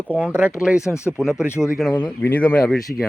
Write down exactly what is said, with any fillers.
Contractor licence പുനഃപരിശോധിക്കണമെന്ന് വിനീതമായി അപേക്ഷിക്കുകയാണ്.